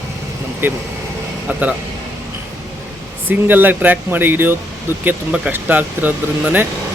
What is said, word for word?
ನಮ್ಮ ಟೀಮ್ ಆ ಥರ ಸಿಂಗಲ್ಲಾಗಿ ಟ್ರ್ಯಾಕ್ ಮಾಡಿ ಹಿಡಿಯೋದಕ್ಕೆ ತುಂಬ ಕಷ್ಟ ಆಗ್ತಿರೋದ್ರಿಂದನೇ